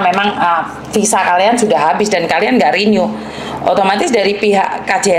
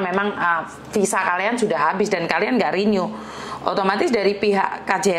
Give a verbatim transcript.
memang uh, visa kalian sudah habis dan kalian nggak renew, otomatis dari pihak K J